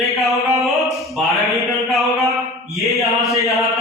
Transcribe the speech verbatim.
का होगा वो बारह न्यूटन का होगा। ये यहां से यहां